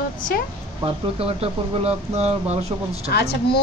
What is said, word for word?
হচ্ছে পার্পল কালারটা পড়বে আপনার বারোশো পঞ্চাশ টাকা। আচ্ছা